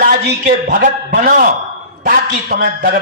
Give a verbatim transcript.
पिताजी के भगत बनो ताकि तुम्हें दरबार